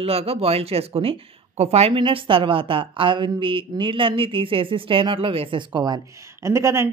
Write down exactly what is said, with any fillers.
లాగా బాయిల్ చేసుకుని ఒక ఫైవ్ మినిట్స్ తర్వాత అవి నీళ్ళన్నీ తీసేసి స్ట్రైనర్లో వేసేసుకోవాలి. ఎందుకనంటే